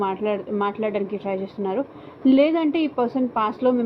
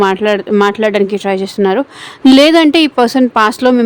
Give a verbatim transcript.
మాట్లాడ మాట్లాడడానికి ట్రై చేస్తున్నారు. లేదంటే ఈ పర్సన్ పాస్ట్లో